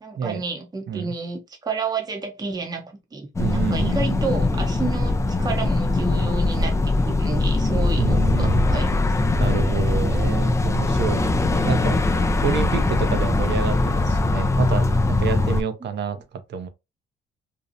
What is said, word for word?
なんええ。かね、ほんうん。とに力技だけじゃなくて、なんか意外と足の力も重要になってくるんで、すごい奥が深いです。なるほど。そうですね。なんか、オリンピックとかでも盛り上がってますしね。また、なんかやってみようかなとかって思